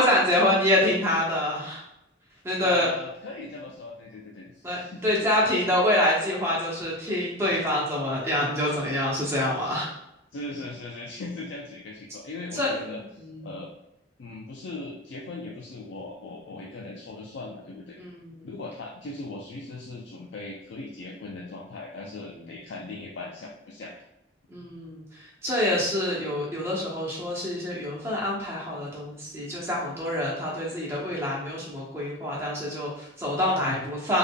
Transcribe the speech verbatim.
想结婚，你也听他的。那个可以这么说，对对对对。对对，家庭的未来计划就是听对方怎么样你就怎么样，是这样吗？是是是是是这样子一个情况，因为我觉这得嗯呃嗯，不是结婚，也不是我我我一个人说了算嘛，对不对？如果嗯他就是我随时是准备可以结婚的状态，但是得看另一半想不想。嗯，这也是有有的时候说是一些缘分安排好的东西，就像很多人他对自己的未来没有什么规划，但是就走到哪一步算